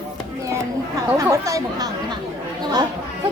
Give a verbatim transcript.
เรียนถามใจหมดทางค่ะ